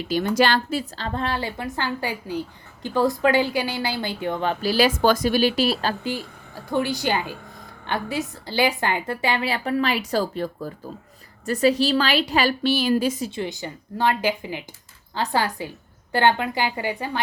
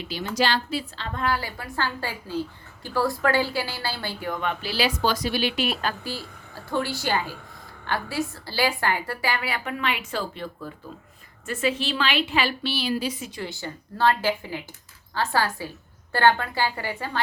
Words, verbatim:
म्हणजे अगदीच आभाळ आले पण सांगता येत नाही की पाऊस पडेल की नाही, नाही माहिती बाबा, आपली लेस पॉसिबिलिटी अगदी थोडीशी आहे, अगदीच लेस आहे, तर त्यावेळी आपण माईटचा उपयोग करतो. जसं ही might help me in this situation, not definite असं असेल तर आपण काय करायचं,